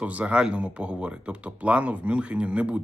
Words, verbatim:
то в загальному поговорить. Тобто плану в Мюнхені не буде.